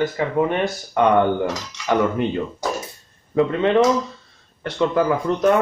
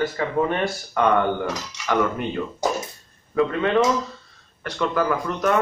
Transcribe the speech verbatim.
Tres carbones al, al hornillo. Lo primero es cortar la fruta